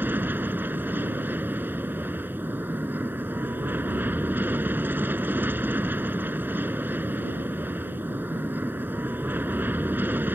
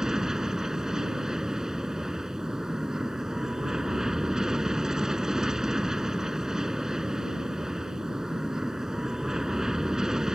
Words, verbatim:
(no speech)